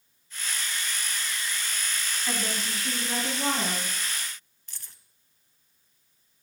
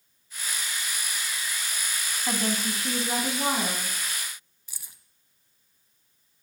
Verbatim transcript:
And then he seemed rather wild.